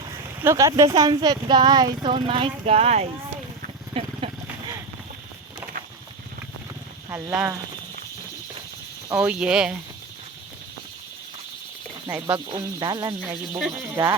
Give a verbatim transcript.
Look at the sunset, guys. So nice, guys. Hala. Oh yeah. Naibag-ong dalan nga gibugga.